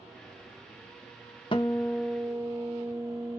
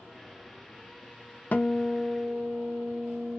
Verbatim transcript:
(no speech)